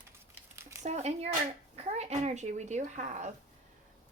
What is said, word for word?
So in your current energy, we do have